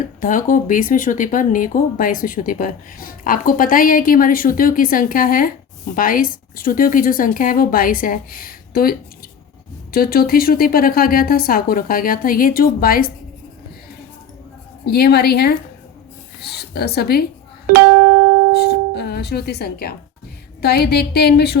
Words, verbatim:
ध को बीसवीं श्रुति पर, नी को बाईसवीं श्रुति पर। आपको पता ही है कि हमारी श्रुतियों की संख्या है बाईस, श्रुतियों की जो संख्या है वो बाईस है। तो जो चौथी श्रुति पर रखा गया था सा को रखा गया था। ये जो बाईस ये हमारी हैं सभी श्रुति संख्या। तो आइए देखते हैं इनमें